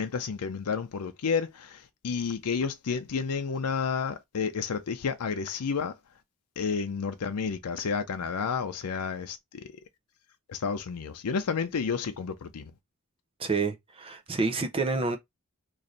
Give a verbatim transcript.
ventas se incrementaron por doquier y que ellos tienen una eh, estrategia agresiva en Norteamérica, sea Canadá o sea este, Estados Unidos. Y honestamente yo sí compro por Temu. Sí, sí, sí tienen un,